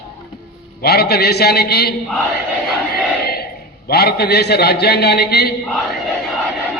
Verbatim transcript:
భారతదేశానికి భారతదేశ రాజ్యాంగానికి